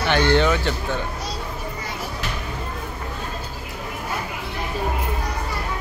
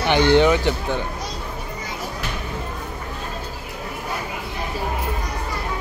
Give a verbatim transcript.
అయ్యో చెప్తారు.